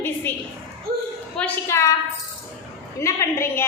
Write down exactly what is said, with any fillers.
Busy. போஷிகா என்ன பண்றீங்க?